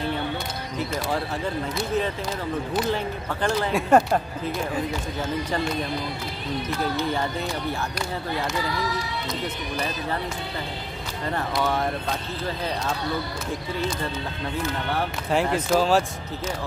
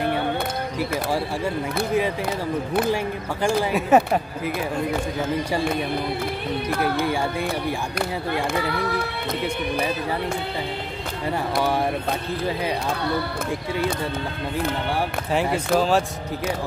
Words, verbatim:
हम लोग, ठीक है। और अगर नहीं भी रहते हैं तो हम लोग ढूंढ लेंगे, पकड़ लेंगे, ठीक है। और जैसे जर्नी चल रही है हम लोगों की, ठीक है। ये यादें अब यादें हैं तो यादें रहेंगी, ठीक है। इसको बुलाया तो जा नहीं सकता है, है ना। और बाकी जो है आप लोग देखते रहिए लखनवी नवाब। थैंक यू सो मच, ठीक है।